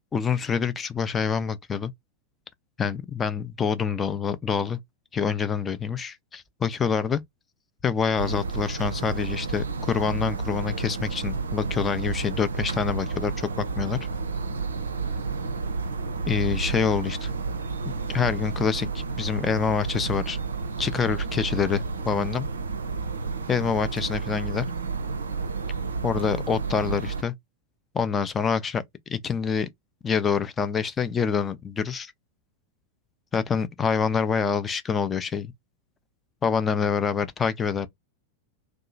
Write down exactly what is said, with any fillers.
Uzun süredir küçükbaş hayvan bakıyordu. Yani ben doğdum doğalı, doğalı ki önceden de öyleymiş. Bakıyorlardı ve bayağı azalttılar. Şu an sadece işte kurbandan kurbana kesmek için bakıyorlar gibi şey. Dört beş tane bakıyorlar. Çok bakmıyorlar. Ee, şey oldu işte. Her gün klasik bizim elma bahçesi var. Çıkarır keçileri babaannem. Elma bahçesine falan gider. Orada otlarlar işte. Ondan sonra akşam ikindiye doğru falan da işte geri döndürür. Zaten hayvanlar bayağı alışkın oluyor şey. Babaannemle beraber takip eder.